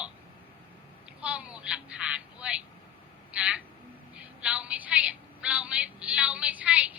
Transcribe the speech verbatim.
ข้อมูลหลักฐานด้วยนะเราไม่ใช่เราไม่เราไม่ใช่